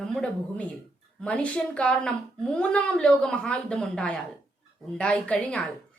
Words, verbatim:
നമ്മുടെ ഭൂമിയിൽ മനുഷ്യൻ കാരണം മൂന്നാം ലോക മഹായുദ്ധം ഉണ്ടായാൽ ഉണ്ടായിക്കഴിഞ്ഞാൽ